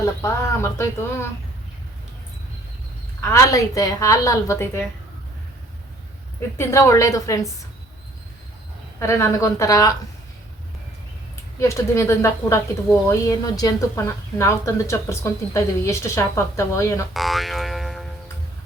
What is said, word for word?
ಅಲ್ಲಪ್ಪ ಮರ್ತೋಯ್ತು. ಹಾಲು ಐತೆ, ಹಾಲು ಅಲ್ಲಿ ಬರ್ತೈತೆ. ಇದು ತಿಂದರೆ ಒಳ್ಳೇದು ಫ್ರೆಂಡ್ಸ್. ಅರೆ ನನಗೊಂಥರ ಎಷ್ಟು ದಿನದಿಂದ ಕೂಡಾಕಿದ್ವೋ ಏನೋ ಜೇನುತುಪ್ಪನ ನಾವು ತಂದು ಚಪ್ಪರ್ಸ್ಕೊಂಡು ತಿಂತಾಯಿದ್ದೀವಿ. ಎಷ್ಟು ಶಾಪ್ ಆಗ್ತಾವೋ ಏನೋ.